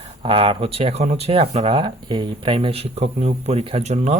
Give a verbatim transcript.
আর হচ্ছে এখন হচ্ছে আপনারা এই প্রাইমারি শিক্ষক নিয়োগ পরীক্ষার জন্য